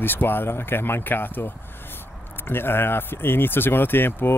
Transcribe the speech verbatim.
di squadra che è mancato a inizio secondo tempo.